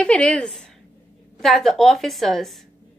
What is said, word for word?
If it is that the officers